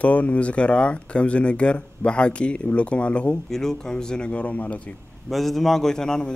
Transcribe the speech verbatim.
ቶን ምዝከራ ከምዝ ነገር በሐቂ ይብለኩም አለሁ ይሉ ከምዝ ነገሮ ማለት እዩ በዚህ ድማ ጎይተናን